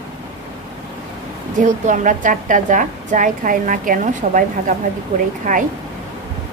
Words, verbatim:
যেহেতু আমরা চারটা যা যাই খাই না কেন সবাই ভাগাভাগি করেই খাই।